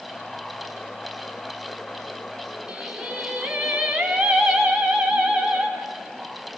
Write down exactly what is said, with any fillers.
(no speech)